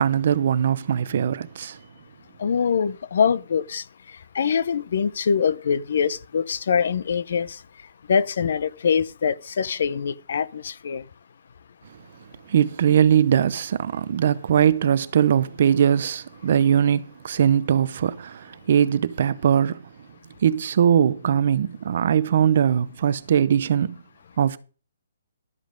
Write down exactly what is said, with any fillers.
another one of my favorites. Oh, all books. I haven't been to a good used bookstore in ages. That's another place that's such a unique atmosphere. It really does. Uh, the quiet rustle of pages, the unique scent of uh, aged paper. It's so calming. I found a first edition of